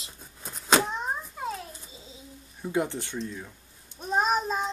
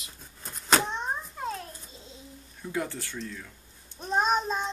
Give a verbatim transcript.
Why? Who got this for you? Lola.